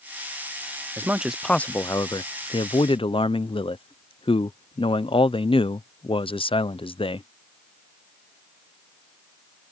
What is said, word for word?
As much as possible, however, they avoided alarming Lilith, who, knowing all they knew, was as silent as they.